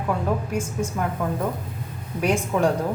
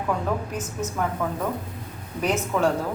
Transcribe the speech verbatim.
ಹಾಕ್ಕೊಂಡು piece piece ಮಾಡಿಕೊಂಡು ಬೇಯಿಸ್ಕೊಳ್ಳೋದು.